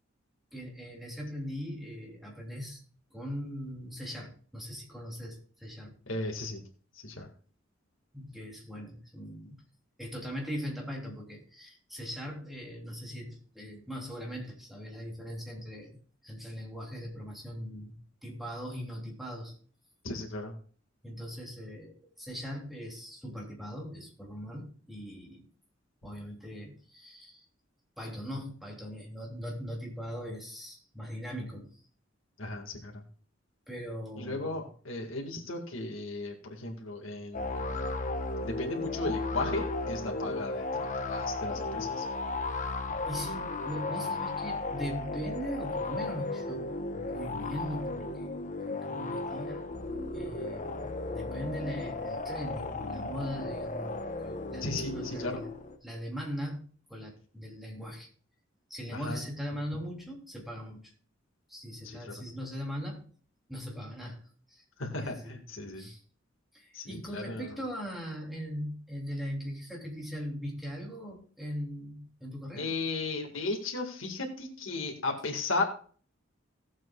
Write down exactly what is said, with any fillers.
que en ese aprendí eh, aprendes con C Sharp. No sé si conoces C Sharp, Eh, sí, sí, sí, ya. que es bueno, es, un- es totalmente diferente a Python porque C Sharp, eh, no sé si, eh, bueno, seguramente sabes la diferencia entre, entre lenguajes de programación tipados y no tipados. Sí, sí, claro. Entonces, eh, C Sharp es súper tipado, es súper normal y obviamente Python no, Python es no, no, no tipado, es más dinámico, Ajá, sí, claro. Y pero luego eh, he visto que, por ejemplo, en... depende mucho del lenguaje, es la paga dentro de las, de las empresas. y sí, vos, vos sabés que depende, o por lo menos yo voy viendo por lo que, por lo que uno investiga, eh, depende de- del trending, la moda, digamos, la, Sí, sí, sí, la- claro. la demanda con la, del lenguaje. Si el lenguaje se Ajá, está demandando mucho, se paga mucho. Si, se sí, está, si claro. no se demanda, no se paga nada. Es así. Sí, sí, Y sí, con respecto claro. a en- en de la inteligencia artificial, ¿viste algo en, en tu carrera? Eh, de hecho, fíjate que a pesar